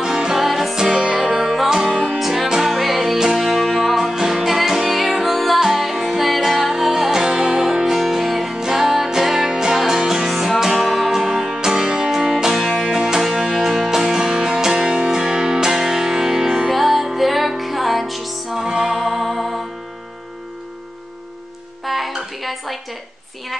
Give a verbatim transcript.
but I sit alone, turn my radio on, and I hear my life played out in another kind of song. Another country song. Bye, I hope you guys liked it. See you next time.